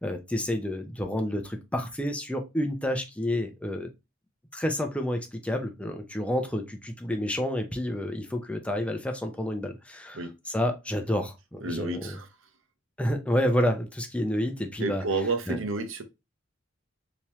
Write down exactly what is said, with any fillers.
heu, tu essayes de de rendre le truc parfait sur une tâche qui est, heu, très simplement explicable. Heu, tu rentres, tu tues tous les méchants et puis, heu, il faut que tu arrives à le faire sans te prendre une balle. Oui. Ça, j'adore. Le Je no-hit. ouais, voilà, tout ce qui est no-hit et puis, Et bah, pour avoir fait heu du no-hit sur